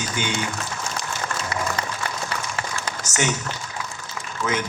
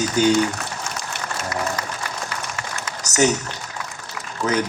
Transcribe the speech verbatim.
the uh, say with